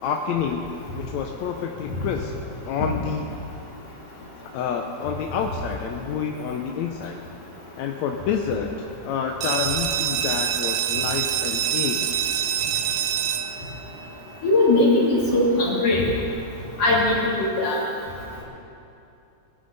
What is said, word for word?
arcini, which was perfectly crisp on the uh, on the outside and gooey on the inside. And for dessert, uh, tiramisu that was light and aged. You are making me so hungry. I need to cook that.